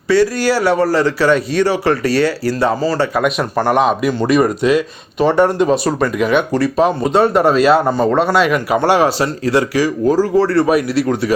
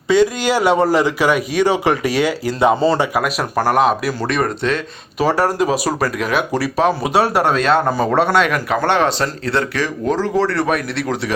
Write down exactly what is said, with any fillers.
பெரிய லெவலில் இருக்கிற ஹீரோக்கள்கிட்டயே இந்த அமௌண்ட்டை கலெக்ஷன் பண்ணலாம் அப்படின்னு முடிவெடுத்து தொடர்ந்து வசூல் பண்ணியிருக்காங்க. குறிப்பாக முதல் தடவையாக நம்ம உலகநாயகன் கமலஹாசன் இதற்கு ஒரு கோடி ரூபாய் நிதி கொடுத்துருக்காரு.